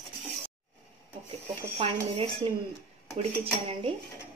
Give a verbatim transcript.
Okay, ఒక five మినిట్స్ని ఉడికించానండి.